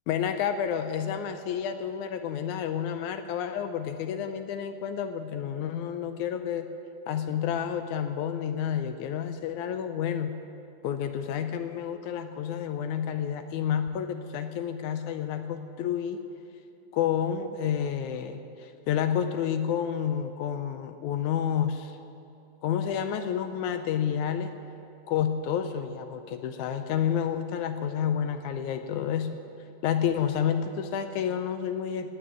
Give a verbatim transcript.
Ven acá, pero esa masilla, ¿tú me recomiendas alguna marca o algo? Porque es que hay que también tener en cuenta, porque no, no, no, no quiero que hacer un trabajo chambón ni nada, yo quiero hacer algo bueno, porque tú sabes que a mí me gustan las cosas de buena calidad, y más porque tú sabes que mi casa yo la construí con, eh, yo la construí con, con unos, ¿cómo se llama eso? Unos materiales costosos ya, porque tú sabes que a mí me gustan las cosas de buena calidad y todo eso. Lastimosamente tú sabes que yo no soy muy